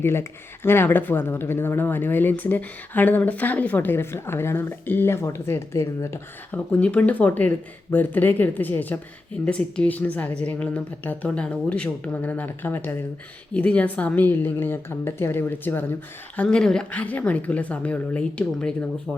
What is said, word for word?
ഇതിലൊക്കെ അങ്ങനെ അവിടെ പോകാമെന്ന് പറഞ്ഞു. പിന്നെ നമ്മുടെ മനു വയലൻസിന് ആണ് നമ്മുടെ ഫാമിലി ഫോട്ടോഗ്രാഫർ, അവരാണ് നമ്മുടെ എല്ലാ ഫോട്ടോസും എടുത്തു തരുന്നത് കേട്ടോ. അപ്പോൾ കുഞ്ഞിപ്പെണ്ണിൻ്റെ ഫോട്ടോ എടു ബർത്ത്ഡേക്ക് എടുത്ത ശേഷം എൻ്റെ സിറ്റുവേഷനും സാഹചര്യങ്ങളൊന്നും പറ്റാത്തതുകൊണ്ടാണ് ഒരു ഷൂട്ടും അങ്ങനെ നടക്കാൻ പറ്റാതിരുന്നത്. ഇത് ഞാൻ സമയമില്ലെങ്കിൽ ഞാൻ കണ്ടെത്തി അവരെ വിളിച്ച് പറഞ്ഞു. അങ്ങനെ ഒരു അരമണിക്കൂറിലെ സമയമുള്ളൂ, ലൈറ്റ് പോകുമ്പോഴേക്കും നമുക്ക് ഫോട്ടോ